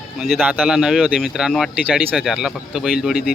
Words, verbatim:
म्हणजे दाताला नवे होते मित्रांनो, अठ्ठेचाळीस हजारला फक्त बैलजोडी दिली.